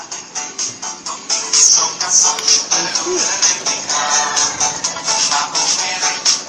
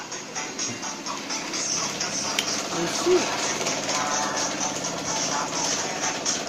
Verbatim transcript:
Let's see.